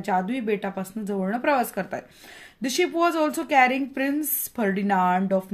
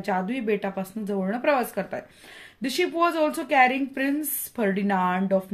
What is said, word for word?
जादुई बेटापासून जवळनं प्रवास करतायत. The ship was also carrying prince Ferdinand of